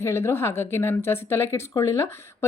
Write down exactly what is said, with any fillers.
ಹೇಳಿದ್ರು. ಹಾಗಾಗಿ ನಾನು ಜಾಸ್ತಿ ತಲೆ ಕೆಡಿಸ್ಕೊಳ್ಳಿಲ್ಲ.